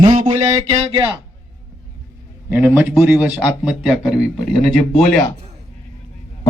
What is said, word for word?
ન બોલ્યા એ ક્યાં ગયા? એને મજબૂરીવશ આત્મહત્યા કરવી પડી. અને જે બોલ્યા